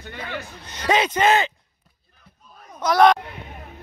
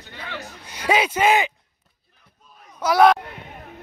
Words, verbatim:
It's it! I love